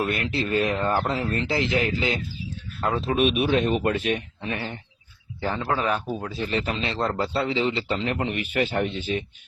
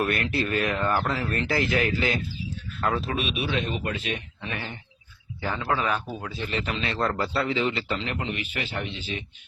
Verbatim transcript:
વેંટી આપણે વીંટાઈ જાય એટલે આપણે થોડું દૂર રહેવું પડશે અને ધ્યાન પણ રાખવું પડશે. એટલે તમને એકવાર બતાવી દઉં એટલે તમને પણ વિશ્વાસ આવી જશે